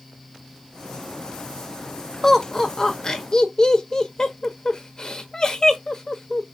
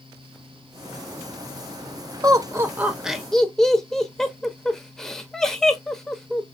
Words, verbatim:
Oh, oh, oh.